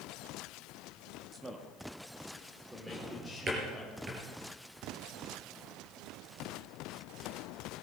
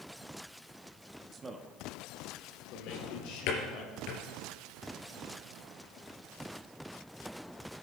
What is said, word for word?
Smell it. For making shit.